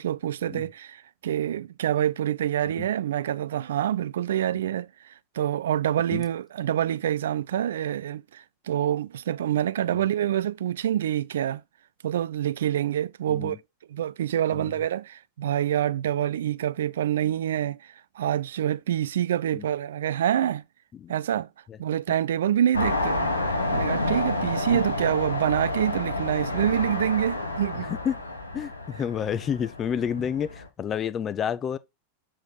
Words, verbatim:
लोग पूछते थे हुँ। कि क्या भाई पूरी तैयारी हुँ। है? मैं कहता था हाँ, बिल्कुल तैयारी है। तो और हुँ, डबल ई हुँ। में डबल ई का एग्ज़ाम था ए, तो उसने प मैंने कहा डबल ई में वैसे पूछेंगे ही क्या? वो तो लिख ही लेंगे। तो वो बो हुँ। ब पीछे वाला बंदा हुँ। कह रहा है, भाई आज डबल ई का पेपर नहीं है, आज जो है पीसी का हुँ। पेपर है। मैं कहा हैं? हुँ। ऐसा? या बोले टाइम टेबल भी नहीं देखते हो? मैंने कहा ठीक है पीसी है तो क्या हुआ? बना के ही तो लिखना है, इसमें भी लिख देंगे। भाई इसमें भी लिख देंगे मतलब ये तो मज़ाक हो